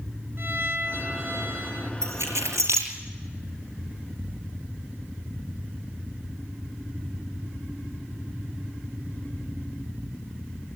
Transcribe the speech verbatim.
(no speech)